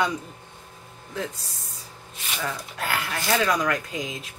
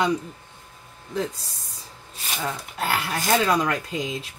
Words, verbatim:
Um, let's, uh, I had it on the right page.